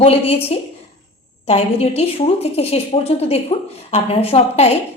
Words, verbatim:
বলে দিয়েছি, তাই ভিডিওটি শুরু থেকে শেষ পর্যন্ত দেখুন, আপনারা সবটাই